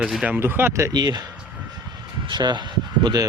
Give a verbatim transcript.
Зараз йдемо до хати і ще буде